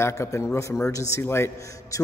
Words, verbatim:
backup and roof emergency light, two